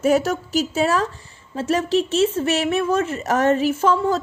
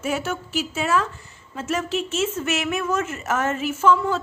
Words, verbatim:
हैं तो कितना मतलब कि किस वे में वो रिफॉर्म होता